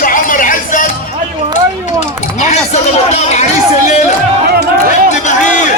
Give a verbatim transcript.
عمر عزت. ايوه ايوه عزت اللي قدام عريس الليله. ابن بهير